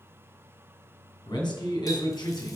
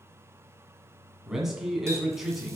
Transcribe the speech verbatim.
Rensky is retreating.